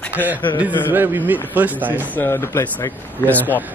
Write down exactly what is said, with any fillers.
This is where we meet the first time. This is uh, the place, like yeah. the spot.